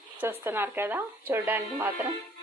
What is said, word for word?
చూస్తున్నారు కదా, చూడడానికి మాత్రం